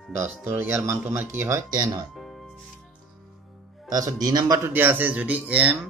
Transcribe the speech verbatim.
দহ তো ইয়াৰ মানটো আমাৰ কি হয় টেন হয় তাৰপিছত ডি নাম্বাৰটো দিয়া আছে যদি এম